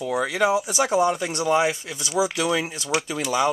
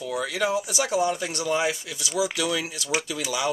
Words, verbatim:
for, you know, it's like a lot of things in life. If it's worth doing, it's worth doing loud.